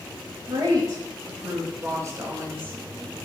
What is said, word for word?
Great. Approved raw stallings.